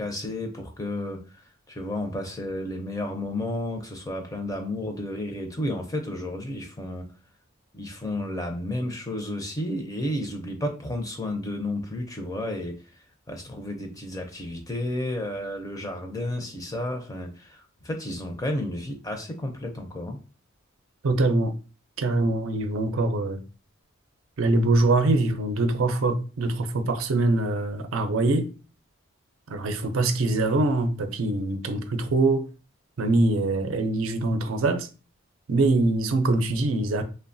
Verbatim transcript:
assez pour que, tu vois, on passe euh, les meilleurs moments, que ce soit plein d'amour, de rire et tout. Et en fait, aujourd'hui, ils font, ils font la même chose aussi et ils oublient pas de prendre soin d'eux non plus, tu vois, et à se trouver des petites activités, euh, le jardin, si ça. Enfin, en fait, ils ont quand même une vie assez complète encore, hein. Totalement, carrément. Ils vont encore. euh, Là, les beaux jours arrivent, ils vont deux, trois fois, deux, trois fois par semaine euh, à Royer. Alors, ils font pas ce qu'ils faisaient avant, hein. Papy, il tombe plus trop. Mamie, euh, elle lit juste dans le transat. Mais ils sont, comme tu dis, ils, a-